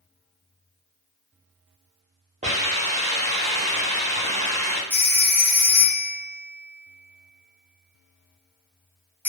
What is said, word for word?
(no speech)